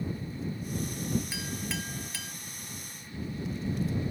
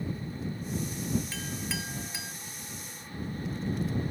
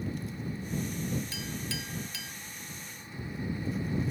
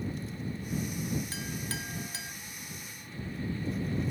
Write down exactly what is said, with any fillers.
(no speech)